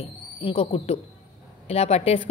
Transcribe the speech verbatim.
ఇంకో కుట్టు ఇలా పట్టేసుకుని